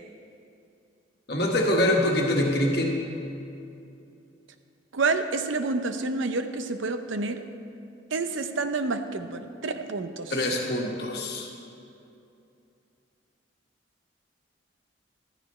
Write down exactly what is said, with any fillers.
Vamos a jugar un poquito de cricket. ¿Cuál es la puntuación mayor que se puede obtener encestando en básquetbol? Tres puntos. Tres puntos.